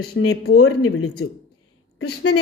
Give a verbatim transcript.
കൃഷ്ണനെ പോരിന് വിളിച്ചു. കൃഷ്ണനെ